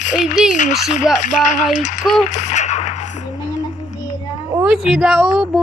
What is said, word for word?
Eh, di, nasira bahay ko. Hindi man niya masisira. Oh, sira oh.